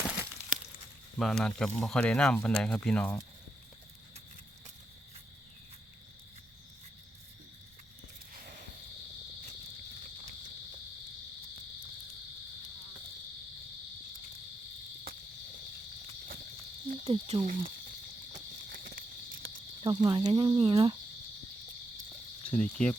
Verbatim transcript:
บางนัดกับบ่ค่อยได้น้ำปานใดครับพี่น้องแต่จูมดอกหน่อยก็ยังมีเนาะสิได้เก็บ